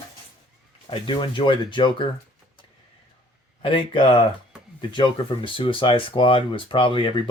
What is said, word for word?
I do enjoy the Joker. I think uh, the Joker from the Suicide Squad was probably everybody.